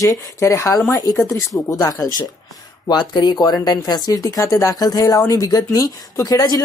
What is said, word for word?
છે, જ્યારે હાલમાં એકત્રીસ લોકો દાખલ છે. વાત કરીએ ક્વોરન્ટાઇન ફેસિલિટી ખાતે દાખલ થયેલાઓની વિગતની, તો ખેડા જિલ્લા